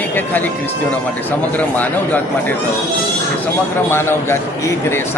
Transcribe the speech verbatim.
કે ખાલી ક્રિશ્ચિયનો માટે, સમગ્ર માનવજાત માટે કહું કે સમગ્ર માનવજાત એક રહે,